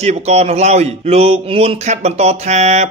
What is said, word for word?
chia bọc con lòi lục nguồn khát bắn to tha